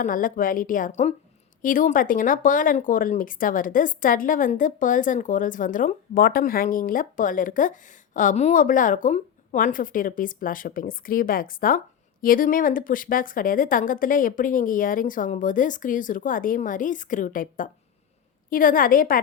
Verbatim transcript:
நல்ல குவாலிட்டியாக இருக்கும். இதுவும் பார்த்திங்கன்னா பேர்ல் அண்ட் கோரல் மிக்ஸ்டாக வருது. ஸ்டட்டில் வந்து பேர்ல்ஸ் அண்ட் கோரல்ஸ் வந்துடும். பாட்டம் ஹேங்கிங்கில் பேர்ல் இருக்குது. மூவபுளாக இருக்கும். One fifty rupees plus shipping. Screw packs தான். எதுவுமே வந்து புஷ் பேக்ஸ் கிடையாது. தங்கத்தில் எப்படி நீங்கள் இயரிங்ஸ் வாங்கும்போது ஸ்க்ரீவ்ஸ் இருக்கும் அதே மாதிரி ஸ்க்ரீவ் டைப் தான். இது வந்து அதே பேட்டர்ன்